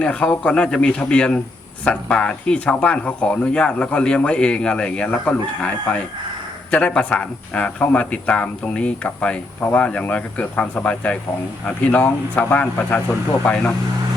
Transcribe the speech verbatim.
เนี่ยเขาก็น่าจะมีทะเบียนสัตว์ป่าที่ชาวบ้านเขาขออนุญาตแล้วก็เลี้ยงไว้เองอะไรอย่างเงี้ยแล้วก็หลุดหายไปจะได้ประสานเข้ามาติดตามตรงนี้กลับไปเพราะว่าอย่างน้อยก็เกิดความสบายใจของพี่น้องชาวบ้านประชาชนทั่วไปเนาะ